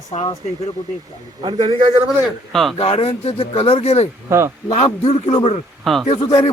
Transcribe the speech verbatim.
सहा वाजता इकडे कुठे आणि त्यांनी काय केलं माहिती गाड्यांचे जे कलर गेले लांब दीड किलोमीटर ते सुद्धा